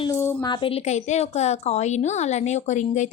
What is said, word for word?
మా పెళ్ళికి అయితే ఒక కాయిన్ అలానే ఒక రింగ్ అయితే